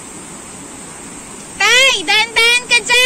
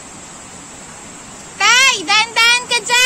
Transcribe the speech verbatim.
Tay, dahan-dahan ka dyan!